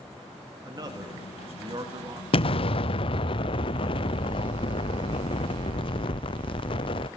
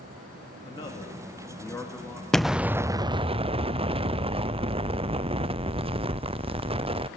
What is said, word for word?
Another New Yorker lock.